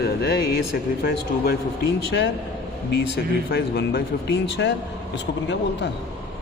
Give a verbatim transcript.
A sacrifice two by fifteen share, B sacrifice one by fifteen share, इसको अपन क्या बोलते हैं?